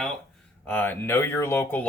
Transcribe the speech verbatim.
out. Uh, know your local